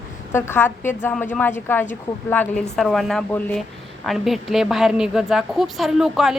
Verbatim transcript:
तर खात पेत जा, म्हणजे माझी काळजी खूप लागलेली, सर्वांना बोलले आणि भेटले, बाहेर निघत जा. खूप सारे लोक आले